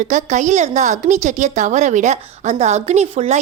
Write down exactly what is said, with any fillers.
கையில இருந்த அக்னி சட்டியை தவற விட அந்த அக்னி ஃபுல்லா